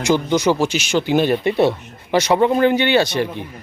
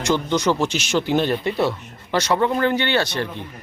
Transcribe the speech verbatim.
চোদ্দোশো পঁচিশশো তিন হাজার, তাই তো? মানে সব রকম রেঞ্জেরই আছে আর কি।